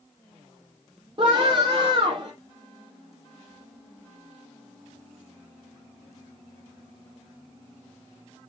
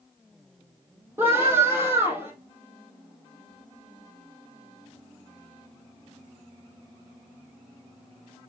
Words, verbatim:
(no speech)